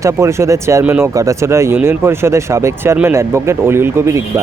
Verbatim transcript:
পরিষদের চেয়ারম্যান ও কাটাছড়া ইউনিয়ন পরিষদের সাবেক চেয়ারম্যান অ্যাডভোকেট অলিউল কবির ইকবাল।